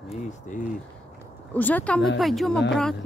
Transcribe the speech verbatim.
Уже там мы пойдем обратно.